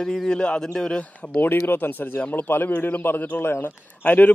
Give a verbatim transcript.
രീതിയിൽ അതിൻ്റെ ഒരു ബോഡി ഗ്രോത്ത് അനുസരിച്ച് നമ്മൾ പല വീഡിയോയിലും പറഞ്ഞിട്ടുള്ളതാണ്. അതിൻ്റെ ഒരു